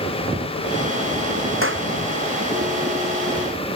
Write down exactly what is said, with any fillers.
(no speech)